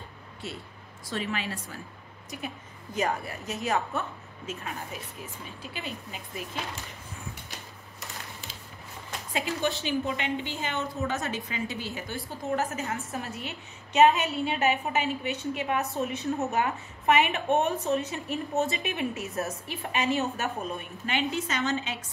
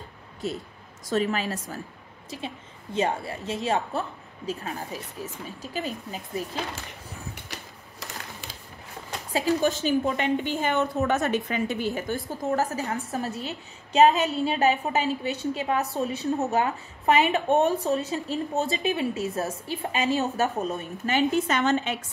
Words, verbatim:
के sorry minus one, ठीक है, ये आ गया, यही आपको दिखाना था इस केस में, ठीक है भाई। नेक्स्ट देखिए, सेकंड क्वेश्चन इंपॉर्टेंट भी है और थोड़ा सा डिफरेंट भी है, तो इसको थोड़ा सा ध्यान से समझिए। क्या है, लीनियर डाइफोटाइन इक्वेशन के पास सॉल्यूशन होगा, find all solution in positive integers if any of the following, ninety seven x